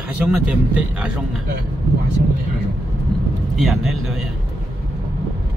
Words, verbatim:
Hai sông nó chìm tí à rong nè. Ừ, qua sông này. Dạ nè rồi.